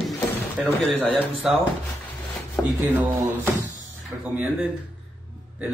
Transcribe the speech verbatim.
Espero que les haya gustado y que nos recomienden.